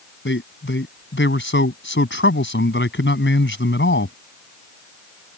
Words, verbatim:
They, they, they were so, so troublesome that I could not manage them at all.